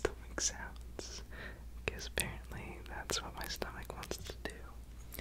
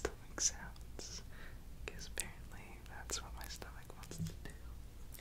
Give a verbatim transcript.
stomach sounds, because apparently that's what my stomach wants to do.